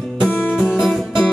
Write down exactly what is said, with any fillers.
(no speech)